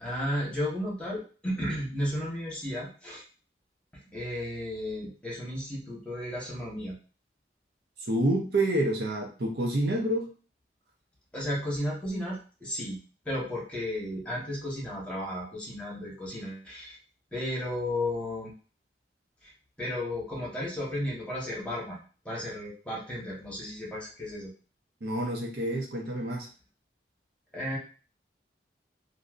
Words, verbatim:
Ah, yo como tal, no es una universidad, eh, es un instituto de gastronomía. Súper, o sea, ¿tú cocinas, bro? O sea, cocinar, cocinar, sí, pero porque antes cocinaba, trabajaba cocinando y cocina. Pero, pero como tal estoy aprendiendo para ser barman, para ser bartender, no sé si sepas qué es eso. No, no sé qué es, cuéntame más. Eh,